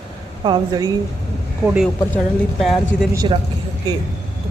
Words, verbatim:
ਭਾਵ ਜਿਹੜੀ ਘੋੜੇ ਉੱਪਰ ਚੜ੍ਹਨ ਲਈ ਪੈਰ ਜਿਹਦੇ ਵਿੱਚ ਰੱਖ ਕੇ